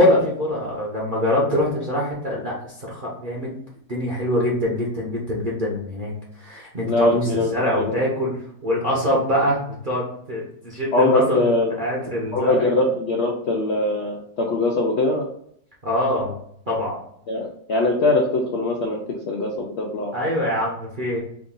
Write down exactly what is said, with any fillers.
في كوره لما جربت رحت بصراحه حته، لا الصرخاء جامد، الدنيا حلوه جدا جدا جدا جدا هناك، ان انت لا تقعد وسط الدنيا الزرع حلوة. وتاكل، والقصب بقى تقعد ت- تشد عمرك القصب قاعد في عمرك الزرع. جربت جربت ال- تاكل قصب وكده؟ اه طبعا. يعني بتعرف تدخل مثلا تكسر قصب وتطلع؟ ايوه يا عم، في إيه؟